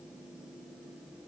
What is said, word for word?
(no speech)